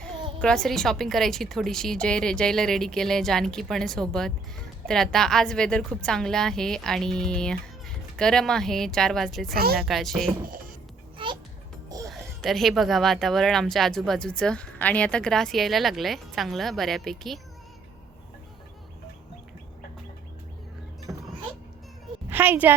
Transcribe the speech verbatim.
Grocery shopping करायची थोडीशी. जय रे जयला ready केलं आहे, जानकी पण सोबत. तर आता आज वेदर खूप चांगलं आहे आणि गरम आहे. चार वाजले संध्याकाळचे. तर हे बघा वातावरण आमच्या आजूबाजूचं. आणि आता ग्रास यायला लागलं आहे चांगलं बऱ्यापैकी. हाय जा